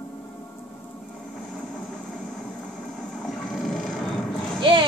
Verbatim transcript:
Yeah.